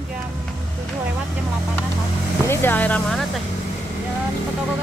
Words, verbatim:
Jam tujuh lewat jam delapan-an. Ini daerah mana teh? Jalan Petogo.